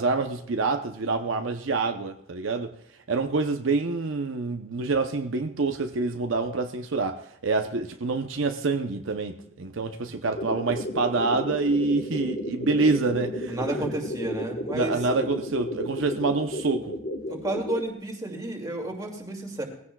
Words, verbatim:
As armas dos piratas viravam armas de água, tá ligado? Eram coisas bem, no geral, assim, bem toscas que eles mudavam pra censurar. É, as, tipo, não tinha sangue também. Então, tipo assim, o cara tomava uma espadada e, e, e beleza, né? Nada acontecia, né? Mas... Nada, nada aconteceu. É como se tivesse tomado um soco. No caso do One Piece ali, eu, eu vou ser bem sincero.